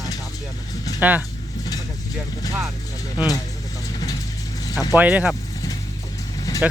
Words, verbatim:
สามเดือนอ่ะมันจะสี่เดือนกุมภาพันธ์มันก็เริ่มไปมันก็ต้องอ่ะปล่อยเลยครับ